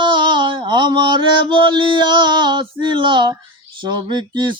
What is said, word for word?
আমারে বলিয়াছিলা সব কিছু